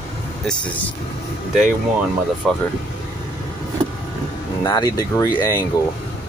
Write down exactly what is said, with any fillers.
This is day one, motherfucker. ninety degree angle.